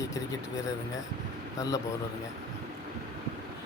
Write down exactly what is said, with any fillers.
Cricket வீரருங்க, நல்ல பவுலருங்க.